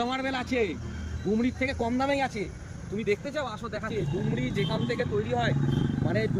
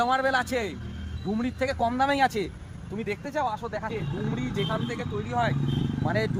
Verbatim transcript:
Marble আছে, ডুমরির থেকে কম দামেই আছে। তুমি দেখতে চাও? আসো দেখাচ্ছি। ডুমরি যেখান থেকে তৈরি হয়, মানে